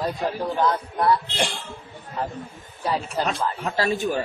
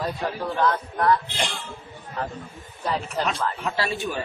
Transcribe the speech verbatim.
रास्ता चारिखर बाड़ी